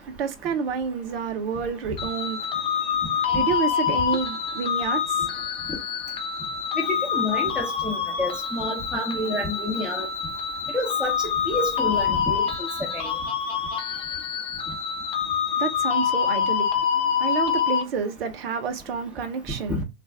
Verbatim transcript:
Tuscan wines are world renowned. Did you visit any vineyards? We did a wine tasting at a small family run vineyard. It was such a peaceful and beautiful setting. That sounds so idyllic. I love the places that have a strong connection.